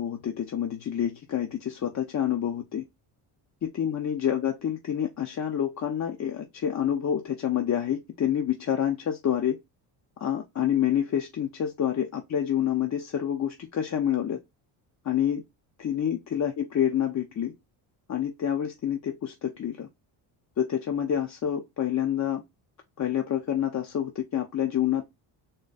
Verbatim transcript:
होते. त्याच्यामध्ये जी लेखिका आहे तिचे स्वतःचे अनुभव होते, की ती म्हणे जगातील तिने अशा लोकांना चे अनुभव त्याच्यामध्ये आहे, की त्यांनी विचारांच्याच द्वारे अ, आणि मॅनिफेस्टिंगच्याच द्वारे आपल्या जीवनामध्ये सर्व गोष्टी कशा मिळवल्यात आणि तिने तिला ही प्रेरणा भेटली आणि त्यावेळेस तिने ते पुस्तक लिहिलं. तर त्याच्यामध्ये असं पहिल्यांदा पहिल्या प्रकरणात असं होतं, की आपल्या जीवनात